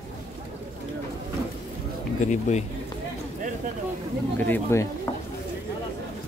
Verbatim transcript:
Грибы. Грибы.